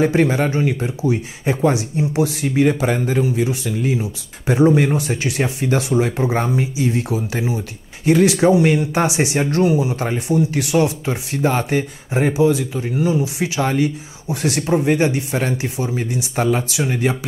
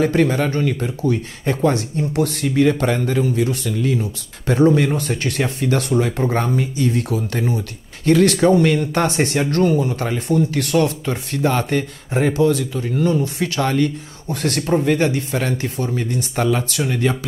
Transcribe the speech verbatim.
le prime ragioni per cui è quasi impossibile prendere un virus in Linux, perlomeno se ci si affida solo ai programmi ivi contenuti. Il rischio aumenta se si aggiungono tra le fonti software fidate repository non ufficiali o se si provvede a differenti forme di installazione di applicazioni